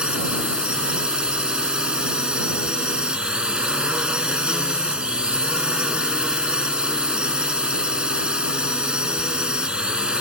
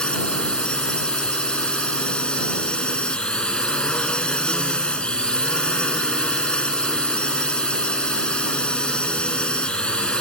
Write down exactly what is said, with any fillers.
(no speech)